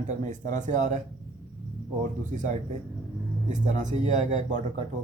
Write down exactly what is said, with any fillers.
centre में इस तरह से आ रहा है और दूसरी साइड पे इस तरह से ये आएगा, एक बॉर्डर कट हो